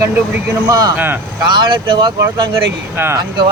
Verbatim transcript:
கண்டுபிடிக்கணுமா? காலத்தை வா குளத்தங்கரைக்கு அங்க